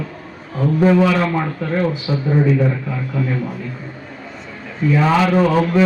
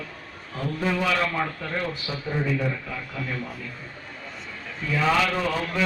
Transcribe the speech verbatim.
ಅವ್ಯವಹಾರ ಮಾಡ್ತಾರೆ, ಅವ್ರು ಸದೃಢಿದ್ದಾರೆ ಕಾರ್ಖಾನೆ ಮಾಲೀಕರು. ಯಾರು ಅವ್ಯ